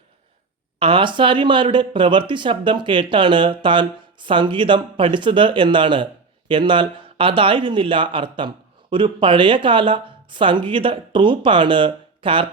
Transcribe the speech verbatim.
ആശാരിമാരുടെ പ്രവൃത്തി ശബ്ദം കേട്ടാണ് താൻ സംഗീതം പഠിച്ചത് എന്നാണ്. എന്നാൽ അതായിരുന്നില്ല അർത്ഥം. ഒരു പഴയകാല സംഗീത ട്രൂപ്പാണ് കാർപ്പ